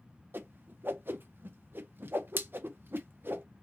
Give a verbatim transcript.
(no speech)